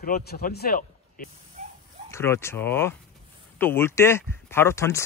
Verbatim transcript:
그렇죠. 던지세요. 그렇죠. 또 올 때 바로 던지세요.